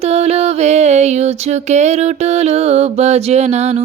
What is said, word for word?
ఎత్తులు వేయుచు కెరుటులు భజనను